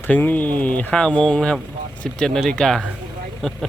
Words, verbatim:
ถึงนี่ห้าโมงนะครับสิบเจ็ดนาฬิกา